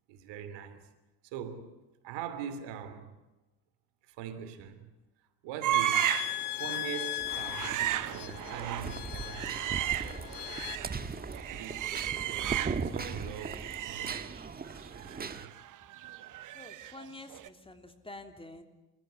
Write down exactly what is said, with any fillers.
It's very nice. So I have this um funny question. What's the funniest um, misunderstanding you ever had with someone you love or with your friends? Oh, funniest misunderstanding.